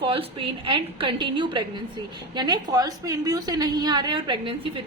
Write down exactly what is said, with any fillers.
false pen and continue pregnancy, यानी false pen भी उसे नहीं आ रहे और प्रेगनेंसी फिर